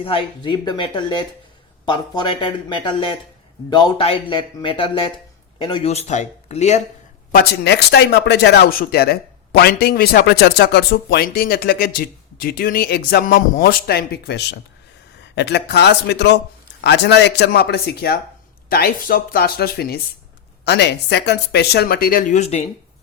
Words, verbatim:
થાય રિબ્ડ metal lathe, પરફોરેટેડ metal lathe, Dove ટાઈડ metal lathe એનો use થાય. ક્લિયર? પછી નેક્સ્ટ ટાઈમ આપણે જ્યારે આવશું ત્યારે પોઇન્ટિંગ વિશે આપણે ચર્ચા કરશું. પોઇન્ટિંગ એટલે કે જીટીયુની એક્ઝામમાં મોસ્ટ ટાઈમ્પી ક્વેશ્ચન. એટલે ખાસ મિત્રો આજના લેક્ચરમાં આપણે શીખ્યા ટાઈપ્સ ઓફ પ્લાસ્ટર ફિનિશ અને second special material used in